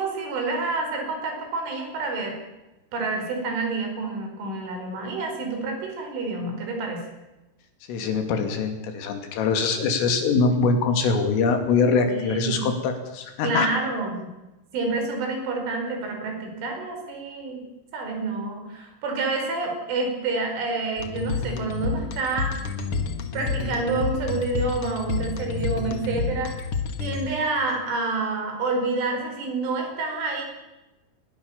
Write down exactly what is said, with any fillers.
si vuelves a hacer contacto con ellos para ver, para ver si están al día con, con el alemán y así tú practicas el idioma. ¿Qué te parece? Sí, sí, me parece interesante. Claro, ese es, ese es un buen consejo. Voy a, voy a reactivar esos Sí, contactos. claro. Siempre es súper importante para practicar y así, ¿sabes? No. Porque a veces, este, eh, yo no sé, cuando uno está practicando un segundo idioma, un tercer idioma, etcétera, tiende a, a olvidarse si no estás ahí